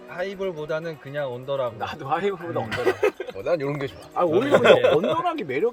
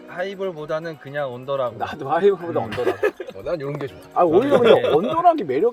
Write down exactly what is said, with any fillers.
하이볼보다는 그냥 언더라고. 나도 하이볼보다 언더라. 어, 난 이런 게 좋아. 아 오히려 근데 언더란 게 매력